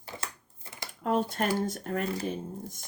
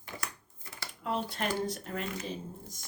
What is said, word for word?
All tens are endings.